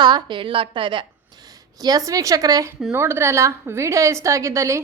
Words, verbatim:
ಹೇಳಲಾಗ್ತಾ ಇದೆ. ಎಸ್ ವೀಕ್ಷಕರೇ, ನೋಡಿದ್ರಲ್ಲ, ವಿಡಿಯೋ ಇಷ್ಟ ಆಗಿದ್ದಲ್ಲಿ